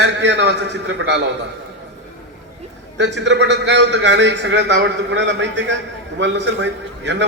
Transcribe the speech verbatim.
KIA नावाचा चित्रपट आला होता. त्या चित्रपटात काय होतं, गाणं एक सगळ्यात आवडतं कोणाला माहितीये काय? तुम्हाला नसेल माहित, यांना